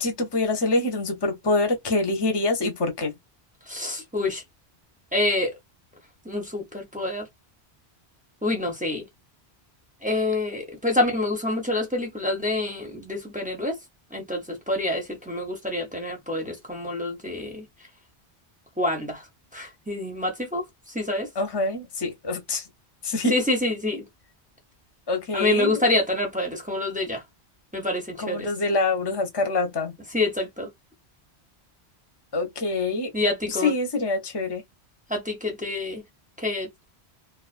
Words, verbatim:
Si tú pudieras elegir un superpoder, ¿qué elegirías y por qué? Uy, eh, un superpoder. Uy, no sé. Eh, pues a mí me gustan mucho las películas de, de superhéroes, entonces podría decir que me gustaría tener poderes como los de Wanda y Maximoff, ¿sí sabes? Ok, sí. Sí, Sí. sí, sí, sí. Ok. A mí me gustaría tener poderes como los de ella. Me parecen Como los chéveres. de la Bruja Escarlata. Sí, exacto. Ok. ¿Y a ti cómo, Sí, sería chévere. a ti qué te, qué